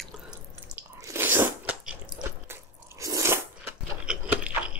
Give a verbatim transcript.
(no speech)